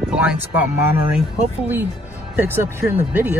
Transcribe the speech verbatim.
blind spot monitoring hopefully picks up here in the video.